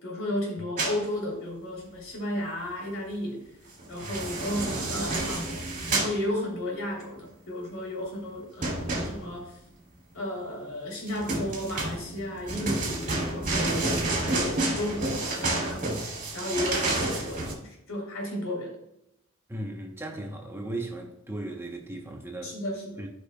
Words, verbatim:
比如说有挺多欧洲的，比如说什么西班牙、意大利，然后俄罗斯，然后也有很多亚洲的，比如说有很多呃什么呃新加坡、马来西亚、印度，然后也有就还挺多元的。嗯嗯，这样挺好的，我我也喜欢多元的一个地方，觉得是的，是的。就是